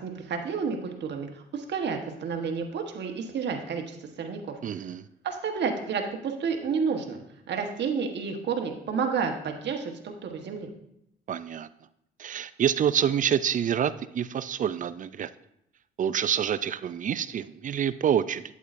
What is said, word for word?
с неприхотливыми культурами ускоряет восстановление почвы и снижает количество сорняков. Мгм. Оставлять грядку пустой не нужно. Растения и их корни помогают поддерживать структуру земли. Понятно. Если вот совмещать сидираты и фасоль на одной грядке, лучше сажать их вместе или по очереди?